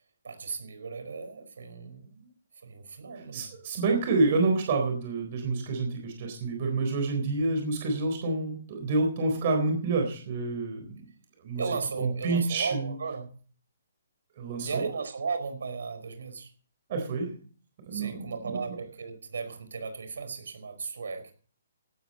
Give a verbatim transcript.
Pá, Justin Bieber era foi um foi um fenómeno, Se não é? se bem que eu não gostava de das músicas antigas de Justin Bieber, mas hoje em dia as músicas deles estão dele estão a ficar muito melhores. Eh, Ele música lançou como ele lançou um Peach, álbum agora. Yeah, ele lançou lançou um álbum pá aí há dois meses. ai foi? Sim, Não com uma não palavra que te deve remeter à tua infância, chamado swag.